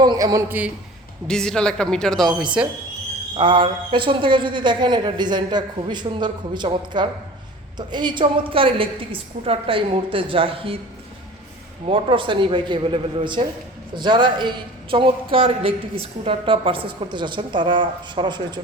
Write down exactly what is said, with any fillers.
এবং এমনকি ডিজিটাল একটা মিটার দেওয়া হয়েছে। আর পেছন থেকে যদি দেখেন এটা ডিজাইনটা খুবই সুন্দর, খুবই চমৎকার। তো এই চমৎকার ইলেকট্রিক স্কুটারটা এই মুহূর্তে জাহিদ মোটরস অ্যান্ড ই বাইকে অ্যাভেলেবেল রয়েছে। তো যারা এই চমৎকার ইলেকট্রিক স্কুটারটা পারচেস করতে চাচ্ছেন তারা সরাসরি